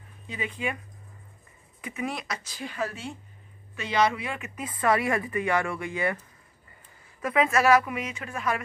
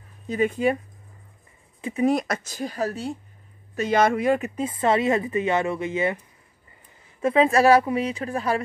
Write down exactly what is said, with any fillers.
ये देखिए कितनी अच्छी हल्दी तैयार हुई है और कितनी सारी हल्दी तैयार हो गई है। तो फ्रेंड्स, अगर आपको मेरी छोटा सा हार्वेस्ट